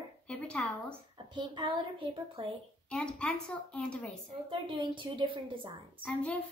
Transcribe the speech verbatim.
paper towels, a paint palette or paper plate, and a pencil and eraser. They're doing two different designs. I'm doing